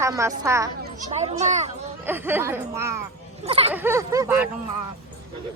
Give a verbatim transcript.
Masa. Baru mah. Baru mah. Baru mah.